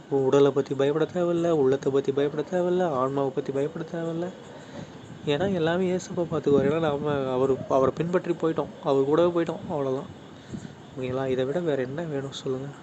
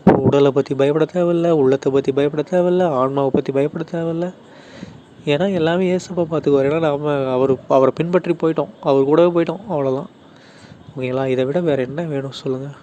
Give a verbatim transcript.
உடலை பற்றி பயப்பட தேவையில்ல, உள்ளத்தை பற்றி பயப்பட தேவையில்ல, ஆன்மாவை பற்றி பயப்பட தேவையில்ல. ஏன்னா எல்லாமே ஏசப்பா பார்த்துக்குவார். ஏன்னா நம்ம அவர் அவரை பின்பற்றி போயிட்டோம், அவர் கூடவே போயிட்டோம், அவ்வளோதான். ஓகேங்களா? இதை விட வேறு என்ன வேணும் சொல்லுங்கள்?